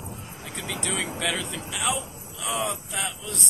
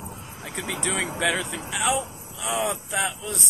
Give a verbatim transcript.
I could be doing better things. Ow! Oh, that was